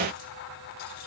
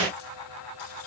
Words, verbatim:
(no speech)